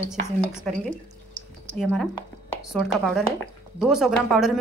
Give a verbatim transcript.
अच्छे से मिक्स करेंगे। ये हमारा सोंठ का पाउडर है, दो सौ ग्राम पाउडर हमें